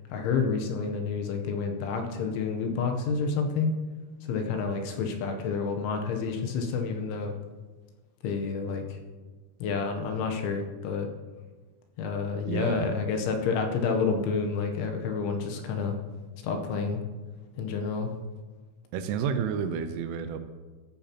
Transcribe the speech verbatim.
I heard recently in the news, like they went back to doing loot boxes or something. So they kind of like switched back to their old monetization system, even though they like, yeah, I'm, I'm not sure, but uh, yeah, I guess after after that little boom, like everyone just kind of stopped playing in general. It seems like a really lazy way to